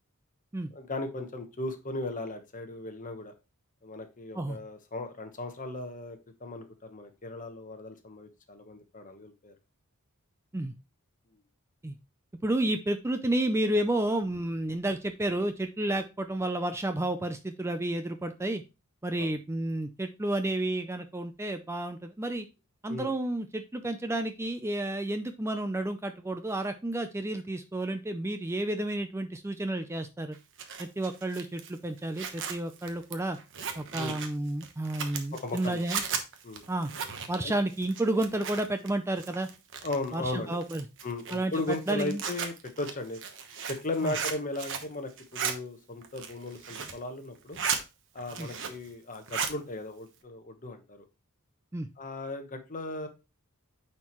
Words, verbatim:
హ్మ్. గానీ కొంచెం చూసుకొని వెళ్ళాలి అటు సైడ్ వెళ్ళినా గూడా. మనకి ఒక ఓహో! సంవ రెండు సంవత్సరాల క్రితం అనుకుంటాను మన కేరళలో వరదలు సంభవించి చాలా మంది ప్రాణాలు కోల్పోయారు. హ్మ్. హ్మ్. ఇ ఇప్పుడు ఈ ప్రకృతిని మీరేమో హ్మ్, ఇందాక చెప్పారు. చెట్లు లేకపోవటం వల్ల వర్షాభావ పరిస్థితులు అవి ఎదురుపడతాయి. మరి అవును. హ్మ్, చెట్లు అనేవి గనక ఉంటే బావుంటది. మరి హ్మ్. అందరం చెట్లు పెంచడానికి ఆహ్, ఎందుకు మనం నడుం కట్టకూడదు? ఆ రకంగా చర్యలు తీసుకోవాలంటే మీరు ఏ విధమైనటువంటి సూచనలు చేస్తారు? ప్రతి ఒక్కళ్ళు చెట్లు పెంచాలి. ప్రతి ఒక్కళ్ళు కూడా ఒక హ్మ్. హ్మ్, ఆహ్, ఒక చిన్న మొక్కని. హ్మ్. ఆ! వర్షానికి ఇంకుడు గుంతలు కూడా పెట్టమంటారు కదా! అవును. అవునండి. వర్షాభావ పరి హ్మ్. ఇంకుడు అలాంటివి పెట్టడానికి గుంతలైతే పెట్టొచ్చండి. చెట్లను ఆ! నాటడం ఎలా అంటే మనకిప్పుడు సొంత భూములు, సొంత పొలాలున్నప్పుడు ఆహ్, హ్మ్. మనకి ఆ గట్లుంటాయి గదా! ఒడ్డు ఒడ్డు అంటారు. హ్మ్. ఆ గట్ల